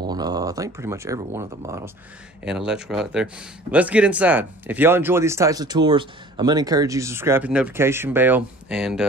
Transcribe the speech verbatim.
on, uh, I think, pretty much every one of the models. And electrical out there. Let's get inside. If y'all enjoy these types of tours, I'm going to encourage you to subscribe to the notification bell. And, uh,